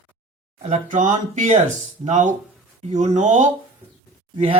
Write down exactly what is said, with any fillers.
electron pairs. Now you know we have